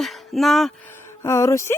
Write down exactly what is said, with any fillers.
На Росії